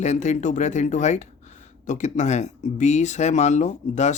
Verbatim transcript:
length into breadth into height, तो कितना है बीस है मान लो, दस